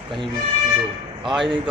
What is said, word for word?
कहीं भी दो आज नहीं तो